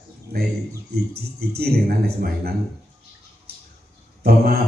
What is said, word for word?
ในอีกอีกที่หนึ่งนั้นในสมัยนั้นต่อมา